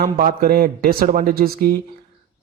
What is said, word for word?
हम बात करें डिसएडवांटेजेस की,